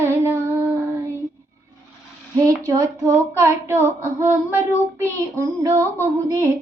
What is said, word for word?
हे चौथो काटो अहम रूपी ऊंडो बहु